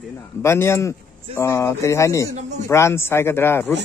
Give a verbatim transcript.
Banyan, uh, kaya hani, branch hay kadra, root